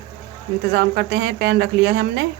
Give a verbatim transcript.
इंतज़ाम करते हैं। पैन रख लिया है हमने।